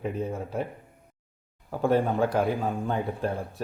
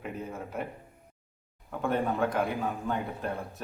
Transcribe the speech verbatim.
റെഡിയായി വരട്ടെ. അപ്പോൾ അതായത് നമ്മുടെ കറി നന്നായിട്ട് തിളച്ച്